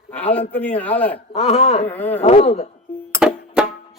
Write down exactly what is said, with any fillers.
ಹಾಲಂತ ನೀ ಹಾಲ ಹೌದು